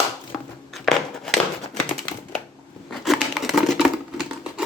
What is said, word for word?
(no speech)